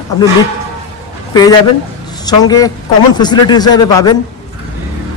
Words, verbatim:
আপনি লিফট পেয়ে যাবেন, সঙ্গে কমন ফেসিলিটি হিসাবে পাবেন